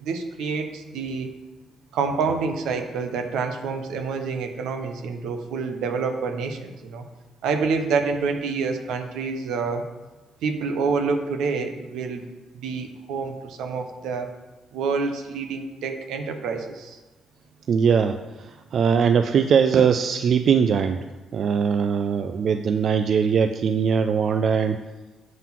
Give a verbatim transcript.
This creates the compounding cycle that transforms emerging economies into full developer nations. You know, I believe that in twenty years, countries uh, people overlook today will be home to some of the world's leading tech enterprises. Yeah, uh, and Africa is a sleeping giant uh, with Nigeria, Kenya, Rwanda, and